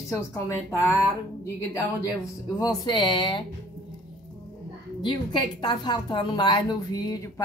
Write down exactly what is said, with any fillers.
seus comentários, diga de onde você é, diga o que é que tá faltando mais no vídeo.